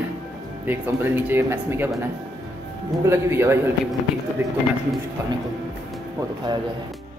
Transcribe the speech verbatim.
देखता हूँ पहले नीचे ये मैस में क्या बना है। भूख लगी हुई है भाई हल्की फुल्की, तो देखता हूँ मैस में कुछ खाने को, वो तो खाया जाए।